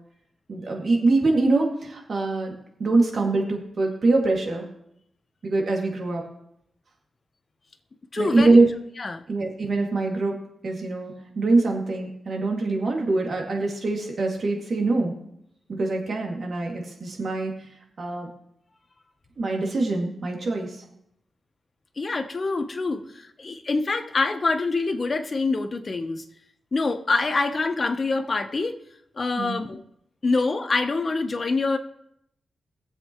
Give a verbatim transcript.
Uh, we, we even, you know, uh, don't succumb to p- peer pressure because as we grow up. Like True, even very if, true. Yeah. yes, even if my group is, you know, doing something and I don't really want to do it, I'll, I'll just straight uh, straight say no because I can, and I it's just my uh, my decision, my choice. Yeah, true, true. In fact, I've gotten really good at saying no to things. No, I, I can't come to your party. Uh, Mm. no, I don't want to join your